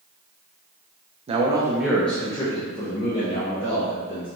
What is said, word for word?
Now, one of the mirrors contributed for the movement on development